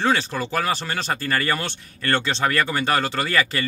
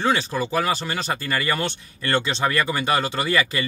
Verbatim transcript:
lunes, con lo cual más o menos atinaríamos en lo que os había comentado el otro día, que el